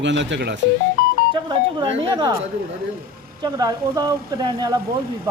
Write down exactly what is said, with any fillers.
ਦਾ ਝਗੜਾ ਸੀ ਝਗੜਾ ਝਗੜਾ ਨਹੀਂ ਹੈਗਾ ਝਗੜਾ ਉਹਦਾ ਕਰਿਆਨੇ ਵਾਲਾ ਬਹੁਤ ਵੀ